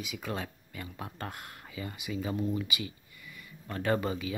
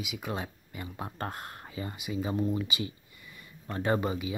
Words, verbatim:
isi klep yang patah ya, sehingga mengunci pada bagian